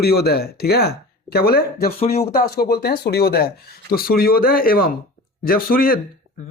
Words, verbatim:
सूर्योदय, ठीक है, क्या बोले, जब सूर्य उगता है उसको बोलते हैं सूर्योदय। तो सूर्योदय एवं जब सूर्य